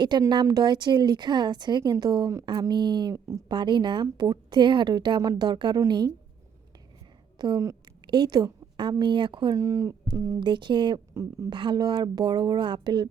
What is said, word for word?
এটার নাম ডয়েচে লিখা আছে, কিন্তু আমি পারি না পড়তে, আর ওইটা আমার দরকারও নেই। তো এই তো আমি এখন দেখে ভালো আর বড় বড় আপেল